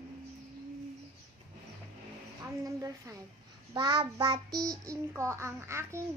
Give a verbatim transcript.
Um, number five. Babatiin ko ang aking